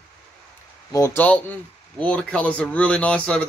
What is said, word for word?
More Dalton. Watercolors are really nice over